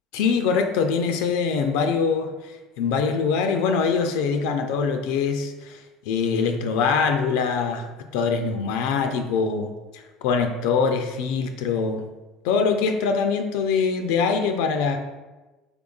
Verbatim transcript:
Sí, correcto, tiene sede en varios, en varios lugares. Bueno, ellos se dedican a todo lo que es eh, electroválvulas, actuadores neumáticos, conectores, filtros, todo lo que es tratamiento de, de aire para la